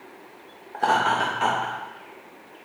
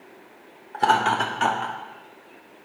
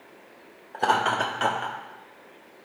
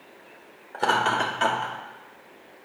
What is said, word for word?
(no speech)